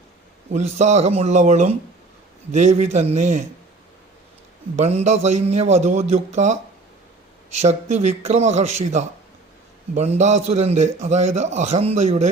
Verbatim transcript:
ഉത്സാഹമുള്ളവളും ദേവി തന്നെ. ബണ്ഡസൈന്യവധോദ്യുക്ത ശക്തി വിക്രമഹർഷിത. ബണ്ഡാസുരൻ്റെ അതായത് അഹന്തയുടെ